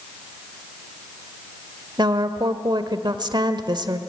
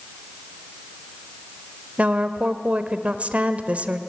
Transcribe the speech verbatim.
Now our poor boy could not stand this or